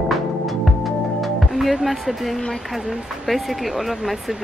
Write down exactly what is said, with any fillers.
I'm here with my siblings, my cousins, basically all of my siblings.